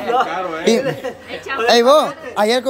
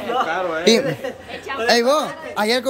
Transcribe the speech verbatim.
Y, ey, vos, ayer